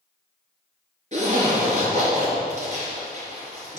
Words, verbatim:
(no speech)